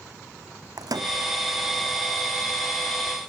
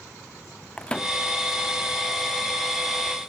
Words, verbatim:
(no speech)